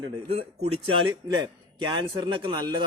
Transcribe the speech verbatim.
ഇത് കുടിച്ചാൽ അല്ലേ ക്യാൻസറിനൊക്കെ നല്ലതാണ്.